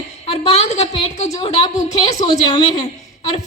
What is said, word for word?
और बांध का पेट का जोड़ा भूखे सो जावे हैं। और